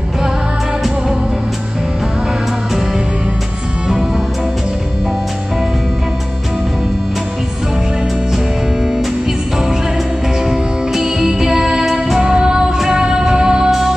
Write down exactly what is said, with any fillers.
(no speech)